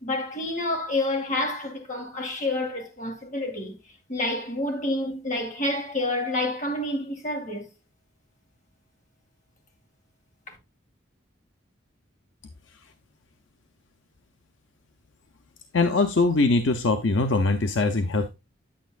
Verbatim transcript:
But cleaner air has to become a shared responsibility, like voting, like healthcare, like community service. And also, we need to stop, you know, romanticizing health